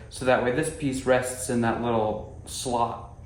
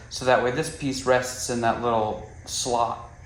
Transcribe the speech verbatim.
So that way this piece rests in that little slot